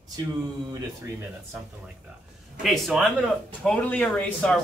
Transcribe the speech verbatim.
two to three minutes, something like that. Okay, so I'm going to totally erase our